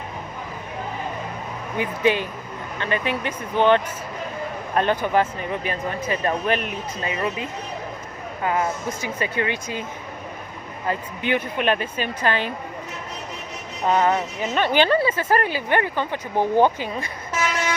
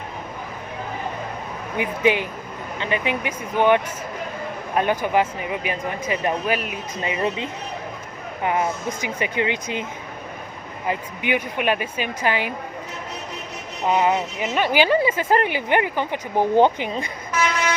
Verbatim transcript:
with day. And I think this is what a lot of us Nairobians wanted, a well-lit Nairobi, uh, boosting security. Uh, it's beautiful at the same time. Uh, you're not, we are not necessarily very comfortable walking